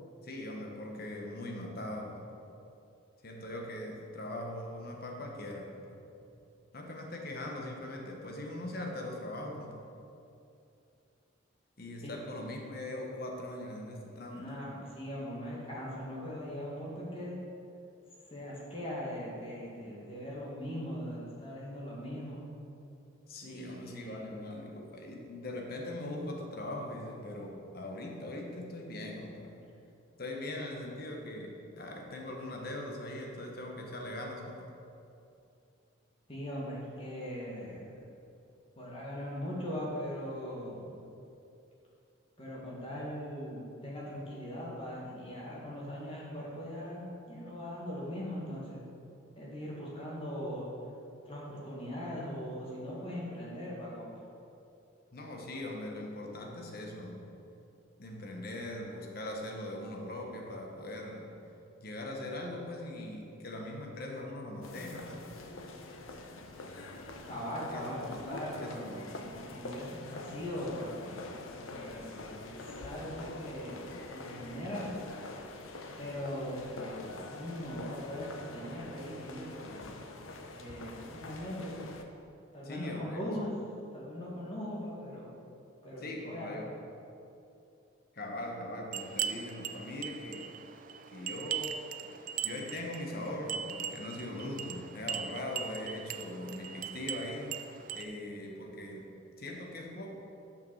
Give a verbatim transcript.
Sí, hombre, porque muy matado. Siento yo que el trabajo no es para cualquiera. No es que me esté quejando, simplemente, pues si uno se harta de los trabajos, compa. Y estar con lo mismo, ya llevo cuatro años en este trámite. No, sí, uno no descansa, ¿no? Pero llega un punto en que se asquea de, de, de, de ver lo mismo, de estar haciendo lo mismo. Sí, hombre, sí, vale madre, compa. Y de repente me busco otro trabajo, dice, pero ahorita, ahorita estoy bien, compa. Estoy bien en el sentido que ah, tengo algunas deudas ahí, entonces tengo que echarle ganas, compa. Sí, hombre, es que podrá ganar mucho, va, pero, pero con tal tenga tranquilidad, va, y ya con los años el cuerpo ya, ya no va dando lo mismo, entonces es de ir buscando otras oportunidades o si no, pues emprender, va, compa. No, sí, hombre, lo importante es eso, de emprender, buscar hacerlo de uno propio para poder llegar a hacer algo, pues, y que la misma empresa uno lo mantenga, ¿no? Cabal, Que cabal, eso, buscar eso, ingresos pasivos, eh, es algo que, que se genera, pero que uno no lo puede sostener ahí eh, años, tal vez sí, no con hombre, lujos, tal vez no con lujos, va, pero, pero se sí, puede hacer. compadre, cabal, cabal, como usted dice, compa, mire que, que yo, yo ahí tengo mis ahorros, compa, que no ha sido bruto, he ahorrado, he hecho mi pistillo ahí, eh, porque siento que es poco,